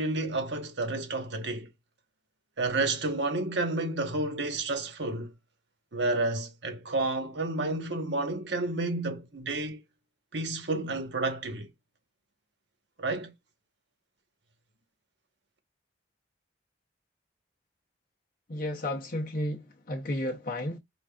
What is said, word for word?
really affects the rest of the day. A rushed morning can make the whole day stressful, whereas a calm and mindful morning can make the day peaceful and productive. Right? Yes, absolutely agree your point.